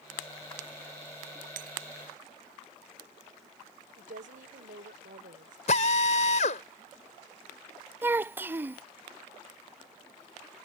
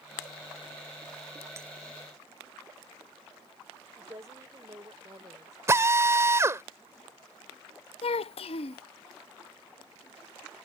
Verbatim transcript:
It doesn't even know what that is.